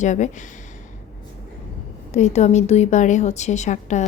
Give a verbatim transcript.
যাবে। তো এই তো আমি দুইবারে হচ্ছে শাকটা